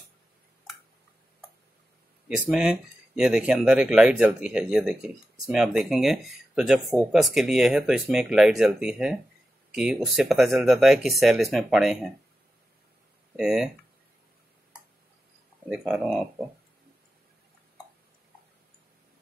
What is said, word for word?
इसमें ये देखिए अंदर एक लाइट जलती है, ये देखिए इसमें आप देखेंगे तो जब फोकस के लिए है तो इसमें एक लाइट जलती है कि उससे पता चल जाता है कि सेल इसमें पड़े हैं। ये दिखा रहा हूँ आपको,